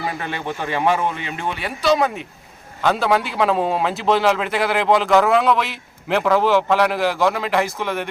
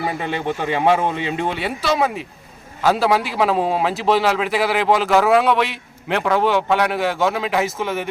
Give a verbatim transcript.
లేకపోతారు ఎంఆర్ఓలు ఎండిఓలు ఎంతోమంది, అంతమందికి మనము మంచి భోజనాలు పెడితే కదా రేపు వాళ్ళు గౌరవంగా పోయి మేము ప్రభు ఫలానా గవర్నమెంట్ హై స్కూల్లో